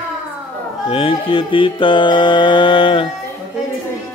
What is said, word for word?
Thank you, Tita.